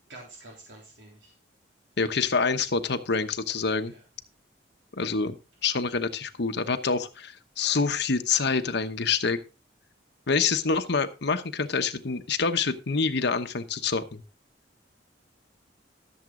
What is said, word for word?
Ganz, ganz, ganz wenig. Ja, okay, ich war eins vor Top Rank sozusagen. Also schon relativ gut. Aber habt auch so viel Zeit reingesteckt. Wenn ich das nochmal machen könnte, ich, würd, ich glaube, ich würde nie wieder anfangen zu zocken.